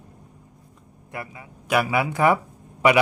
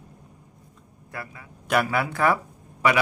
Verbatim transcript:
จากนั้นจากนั้นครับ